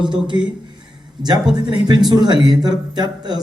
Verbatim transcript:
बोलतो की ज्या पद्धतीने ही फिल्म सुरू झाली आहे तर त्यात